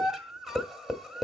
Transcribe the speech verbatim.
(no speech)